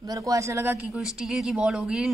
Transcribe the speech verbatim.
मेरे को ऐसा लगा कि कोई स्टील की बॉल होगी।